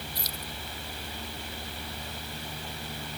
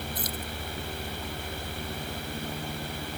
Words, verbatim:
(no speech)